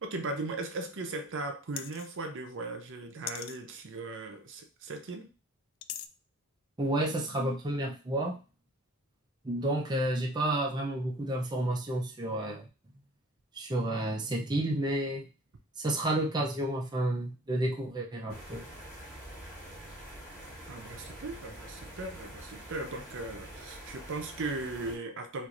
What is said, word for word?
Ok, bah dis-moi, est-ce, est-ce que c'est ta première fois de voyager, d'aller sur euh, c- cette île? Ouais, ça sera ma première fois. Donc, euh, j'ai pas vraiment beaucoup d'informations sur, euh, sur euh, cette île, mais ça sera l'occasion afin de découvrir un peu. Ah, bah, super, ah, bah, super, ah, bah, super. Donc, euh, je pense que à ton